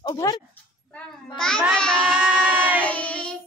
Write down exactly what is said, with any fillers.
Over by bye.